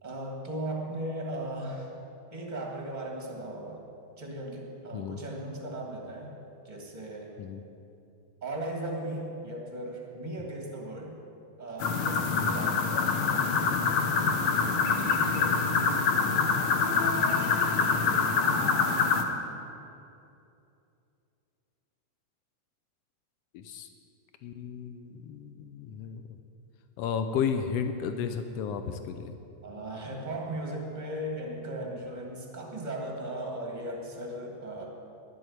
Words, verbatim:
अ, तो आपने अ, एक रैपर के बारे में सुना होगा। चलिए उनके अ, हम्म। कुछ एल्बम्स का नाम लेते हैं। जैसे हम्म। ऑल आइज ऑन मी या फिर मी अगेंस्ट द वर्ल्ड। इनमें से किसी का आपको नाम पता है? इसकी अ, कोई हिंट दे सकते हो आप इसके लिए? हिप हॉप म्यूजिक पे इनका इन्फ्लुएंस काफी ज्यादा था और ये अक्सर